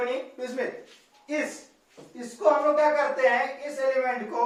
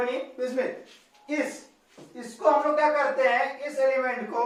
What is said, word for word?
तो इसमें इस इसको हम लोग क्या करते हैं, इस एलिमेंट को